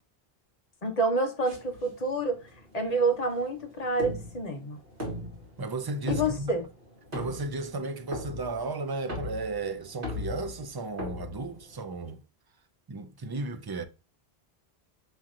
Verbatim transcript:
Então, meus planos para o futuro é me voltar muito para a área de cinema. Mas você E disse que, você? mas você disse também que você dá aula, né? É, são crianças, são adultos, são em que nível que é?